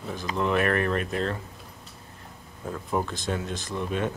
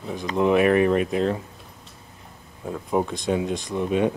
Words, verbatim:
There's a little area right there. Let it focus in just a little bit.